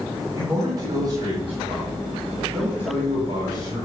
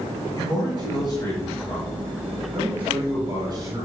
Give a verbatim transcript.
Lawrenceville Street is a problem. I tell you about a